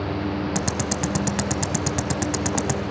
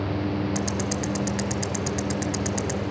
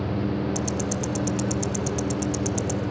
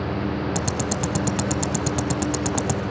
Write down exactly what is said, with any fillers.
(no speech)